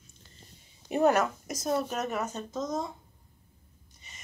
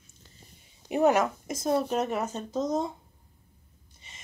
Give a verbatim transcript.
Y bueno, eso creo que va a ser todo.